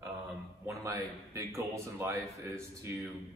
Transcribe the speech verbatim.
Um, one of my big goals in life is to